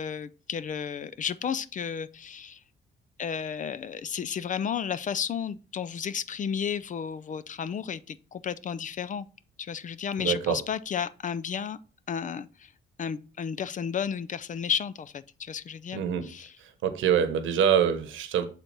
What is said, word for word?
heu, qu'elle, heu je pense que, heu, c'est c'est vraiment la façon dont vous exprimiez vo votre amour était complètement différent. Tu vois ce que je veux dire? Mais je pense D'accord. pas qu'il y a un bien, un un une personne bonne ou une personne méchante, en fait. Tu vois ce que je veux dire? Mmh mh. OK, ouais, bah, déjà, heu, je t'avoue